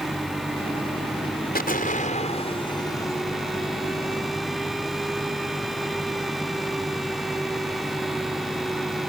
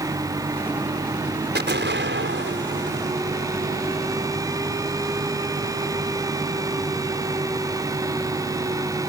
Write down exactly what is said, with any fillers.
(no speech)